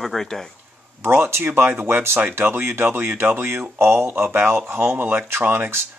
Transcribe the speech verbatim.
Have a great day. Brought to you by the website w w w dot all about home electronics